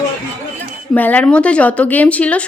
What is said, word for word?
মেলার মধ্যে যত গেম ছিল